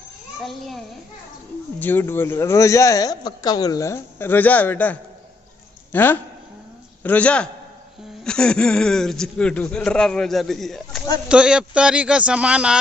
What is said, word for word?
कर लिया है। झूठ बोल रहा, रोजा है पक्का बोल रहा। रोजा है बेटा? हाँ रोजा? झूठ बोल रहा, रोजा नहीं है। तो इफ्तारी का सामान आ